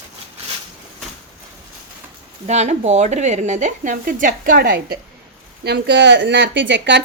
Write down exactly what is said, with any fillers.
ഇതാണ് ബോർഡർ വരുന്നത്. നമുക്ക് ജക്കാർഡായിട്ട് നമുക്ക് നേരത്തെ ജക്കാർഡ്